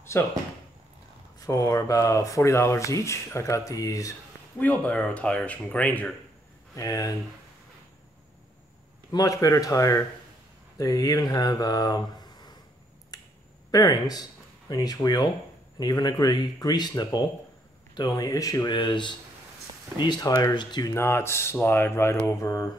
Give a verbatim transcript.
So, for about forty dollars each, I got these wheelbarrow tires from Grainger. And much better tire. They even have um, bearings on each wheel and even a gre grease nipple. The only issue is these tires do not slide right over